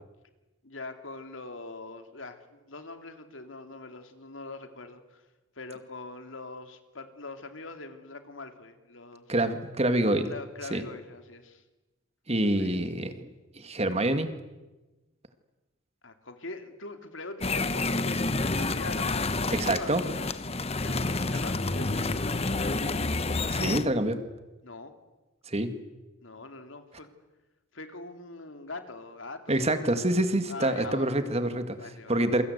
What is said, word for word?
Ya con los, ya, los nombres no, te- no, no me los, no, no los recuerdo, pero con los, pa- los amigos de Draco Malfoy, los Crab, Crabbe y Goyle, Cla- Crabbe y sí. Goyle, así es. Oye, Y, y Hermione. ah, ¿con quién? Tu, tu pregunta tiene un punto porque yo escogí a la, a la última, Exacto. a la última ronda yo escogí a Draco Malfoy. Sí, te la cambió. No, Sí. no, no, no, fue, fue con un gato, gato, Exacto, sí, sí, sí, sí, ah, está, ya, está perfecto, está perfecto. vale, Porque vale.